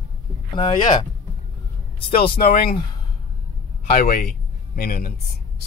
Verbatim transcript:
And uh, yeah, still snowing, highway maintenance.